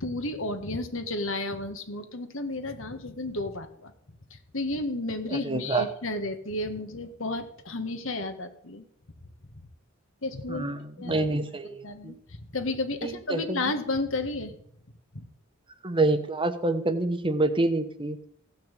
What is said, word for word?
पूरी ऑडियंस ने चिल्लाया वंस मोर, तो मतलब मेरा डांस उस दिन दो बार हुआ। तो ये मेमोरी अरे वाह। हमेशा रहती है मुझे, बहुत हमेशा याद आती है कि स्कूल हम्म, में नहीं नहीं सही है। कभी कभी। अच्छा, नहीं कभी ऐसे, क्लास बंक करी है? नहीं क्लास बंद करने की हिम्मत ही नहीं थी।